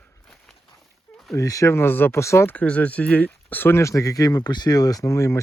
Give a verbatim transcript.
І ще в нас за посадкою, за цієї соняшник, який ми посіяли основний